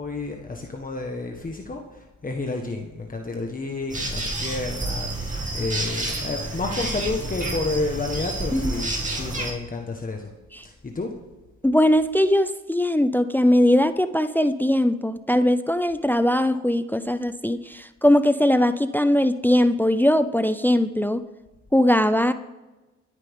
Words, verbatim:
Hoy, así como de físico, es ir al gym. Me encanta ir al gym, hacer piernas. Eh, eh, más por salud que por eh, vanidad, pero sí, sí me encanta hacer eso. ¿Y tú? Bueno, es que yo siento que a medida que pasa el tiempo, tal vez con el trabajo y cosas así, como que se le va quitando el tiempo. Yo, por ejemplo, jugaba